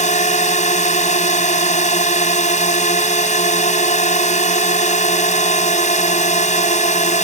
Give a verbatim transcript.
(no speech)